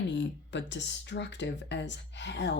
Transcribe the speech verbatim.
but destructive as hell.